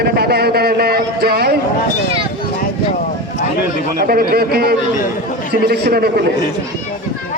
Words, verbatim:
জয় আমাদের দেখি সিলেকশন করে